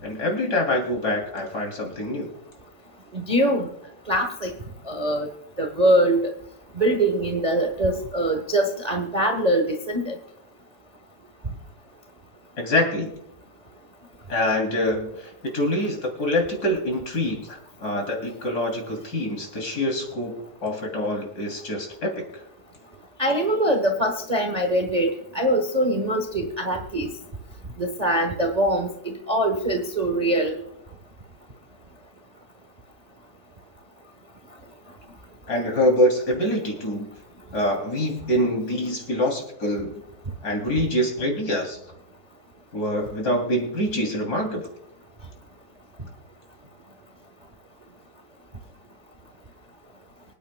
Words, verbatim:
And every time I go back, I find something new. Dune, classic, uh, the world building in that is uh, just unparalleled, isn't it? Exactly. And uh, it really is the political intrigue, uh, the ecological themes, the sheer scope of it all is just epic. I remember the first time I read it, I was so immersed in Arrakis. The sand, the warmth, it all felt so real. And Herbert's ability to uh, weave in these philosophical and religious ideas were, without being preachy, is remarkable.